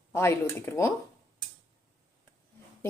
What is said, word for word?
Oil ஊற்றிக்கிடுவோம்.